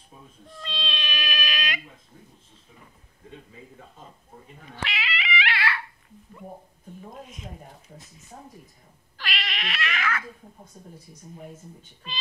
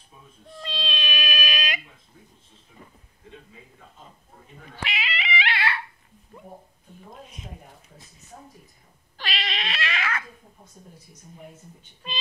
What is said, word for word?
exposes serious flaws in the U S legal system that have made it a hub for international... What the lawyers laid out for us in some detail, with all the different possibilities and ways in which it could